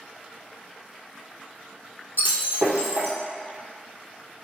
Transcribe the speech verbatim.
(no speech)